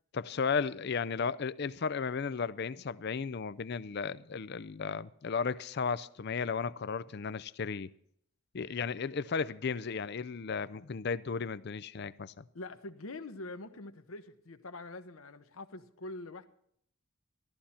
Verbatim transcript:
طب سؤال، يعني لو ايه الفرق ما بين ال أربعين سبعين وما بين ال ال ال ال ار اكس سبعة ستمية لو انا قررت ان انا اشتري؟ يعني ايه الفرق في الجيمز؟ يعني ايه ال- ممكن ده يدوري ما ادونيش هناك مثلا؟ لا في الجيمز ممكن ما تفرقش كتير طبعا. انا لازم انا مش حافظ كل واحد